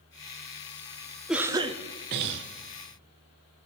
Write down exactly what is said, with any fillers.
(no speech)